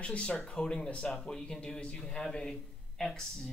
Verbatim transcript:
actually start coding this up, what you can do is you can have a x